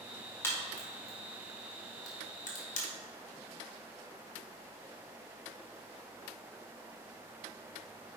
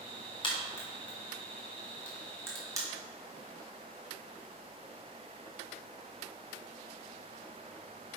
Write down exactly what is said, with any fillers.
(no speech)